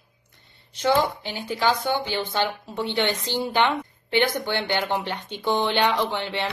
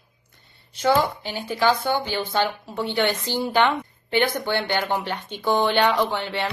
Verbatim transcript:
Yo, en este caso, voy a usar un poquito de cinta, pero se pueden pegar con plasticola o con el pegamento